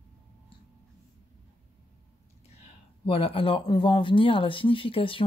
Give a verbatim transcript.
Voilà, alors on va en venir à la signification